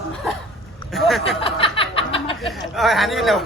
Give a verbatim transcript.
เอาหันนี่เร็ว